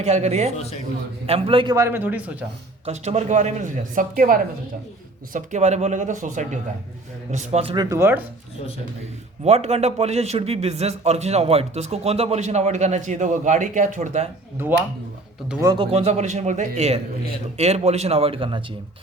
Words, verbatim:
ख्याल करिए, एम्प्लॉय के बारे में थोड़ी सोचा, कस्टमर के बारे में नहीं सोचा, सबके बारे में सोचा। तो सबके बारे में बोलेगा तो सोसाइटी होता है, responsibility towards society. What kind of pollution should be business organisation avoid, तो उसको कौन सा पॉल्यूशन अवॉइड करना चाहिए? तो गाड़ी क्या छोड़ता है? धुआं। तो धुआं को कौन सा पॉल्यूशन बोलते हैं? एयर। तो एयर पॉल्यूशन अवॉइड करना चाहिए।